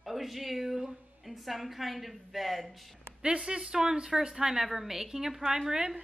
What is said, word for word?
au jus, and some kind of veg. This is Storm's first time ever making a prime rib,